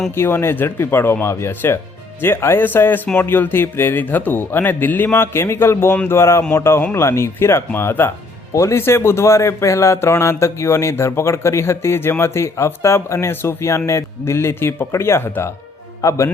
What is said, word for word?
આતંકીઓને ઝડપી પાડવામાં આવ્યા છે, જે આઈએસઆઈએસ મોડ્યુલથી પ્રેરિત હતું અને દિલ્હીમાં કેમિકલ બોમ્બ દ્વારા મોટા હુમલાની ફિરાકમાં હતા. પોલીસે બુધવારે પહેલા ત્રણ આતંકીઓની ધરપકડ કરી હતી, જેમાંથી આફતાબ અને સુફિયાનને દિલ્હીથી પકડ્યા હતા. આ બંને